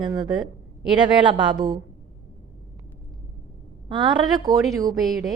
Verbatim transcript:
നിന്നത് ഇടവേള ബാബു. ആറര കോടി രൂപയുടെ